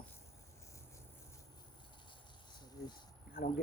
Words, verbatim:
Sorry.